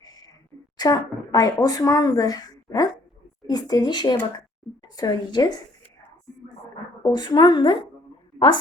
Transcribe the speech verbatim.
Ay Osmanlı'nın istediği şeye bak söyleyeceğiz. Osmanlı